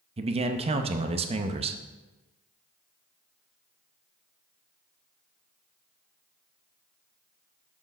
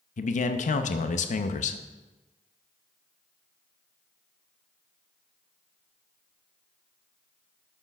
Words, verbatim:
He began counting on his fingers.